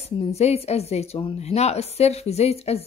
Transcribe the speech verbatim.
من زيت الزيتون. هنا السر في زيت الزيتون.